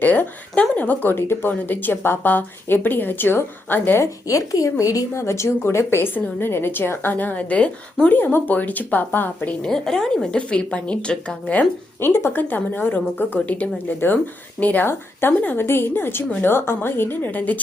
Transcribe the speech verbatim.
நம்ம நம்ம கூட்டிட்டு போனது. பாப்பா எப்படியாச்சும் அந்த இயற்கையை மீடியமா வச்சும் கூட பேசணும்னு நினைச்சேன், ஆனா அது முடியாம போயிடுச்சு பாப்பா அப்படின்னு ராணி வந்து ஃபீல் பண்ணிட்டு இருக்காங்க. இந்த பக்கம் தமனா ரொமுக்கு கூட்டிட்டு வந்ததும் நேரா தமனா வந்து என்ன ஆச்சு மனோ, ஆமா என்ன நடந்துச்சு